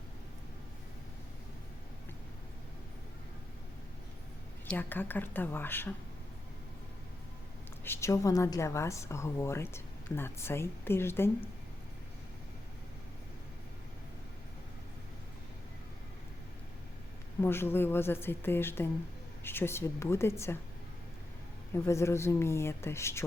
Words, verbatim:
Яка карта ваша? Що вона для вас говорить на цей тиждень? Можливо, за цей тиждень щось відбудеться, і ви зрозумієте, що